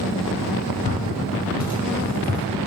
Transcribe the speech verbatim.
(no speech)